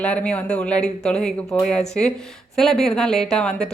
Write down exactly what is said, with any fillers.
எல்லாருமே வந்து உள்ளாடி தொழுகைக்கு போயாச்சு. சில பேர் தான் லேட்டாக வந்துட்டு